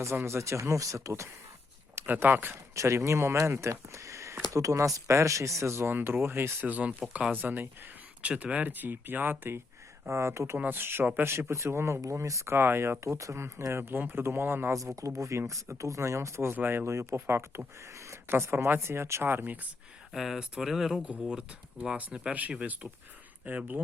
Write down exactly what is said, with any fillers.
Я з вами затягнувся тут. Так, чарівні моменти. Тут у нас перший сезон, другий сезон показаний, четвертий, п'ятий. А, тут у нас що? Перший поцілунок Блум і Скай, а тут е, Блум придумала назву клубу Вінкс. Тут знайомство з Лейлою по факту. Трансформація Чармікс. Е, створили рок-гурт, власне, перший виступ. Е, Блум